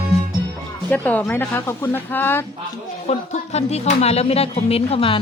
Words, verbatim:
จะต่อไหมนะคะขอบคุณนะคะคนทุกท่านที่เข้ามาแล้วไม่ได้คอมเมนต์เข้ามา